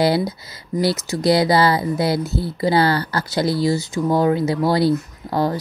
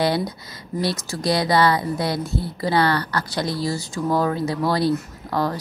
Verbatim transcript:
and mix together, and then he gonna actually use tomorrow in the morning. Or